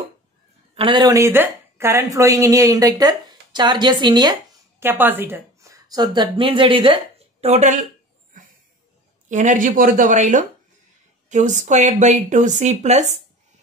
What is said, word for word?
Another one is the current flowing in a inductor, charges in a capacitor. So that means that is the total energy porutha varailum Q squared by two C plus